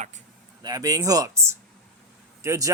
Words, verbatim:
They're being hooked. Good job.